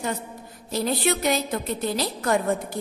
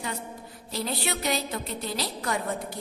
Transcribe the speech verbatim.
તેને શું કહેવાય? તો કે તેને કર્વત કહેવાય.